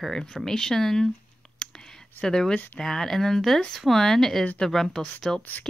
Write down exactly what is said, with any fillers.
her information. So there was that. And then this one is the Rumpelstiltskin.